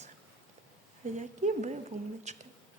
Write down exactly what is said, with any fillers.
Які ви умнички.